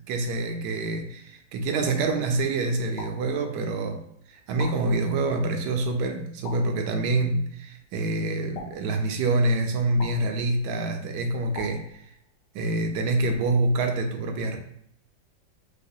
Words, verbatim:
que, se, que, que quieran sacar una serie de ese videojuego, pero a mí como videojuego me pareció súper, súper, porque también eh, las misiones son bien realistas, es como que eh, tenés que vos buscarte tu propia